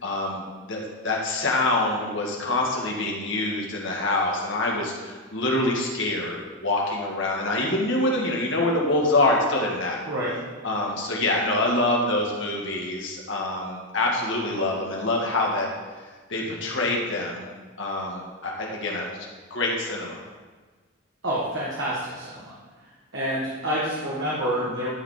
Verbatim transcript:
um, that that sound was constantly being used in the house, and I was literally scared walking around, and I even knew where the you know, you know where the wolves are, it still didn't matter. Right. Um, so yeah, no, I love those movies, um, absolutely love them, and love how that they portrayed them. Um, I again, it was great cinema. Oh, fantastic cinema. And I just remember there